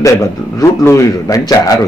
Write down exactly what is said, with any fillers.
để mà rút lui rồi đánh trả rồi